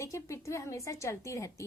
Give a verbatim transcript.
देखिए पृथ्वी हमेशा चलती रहती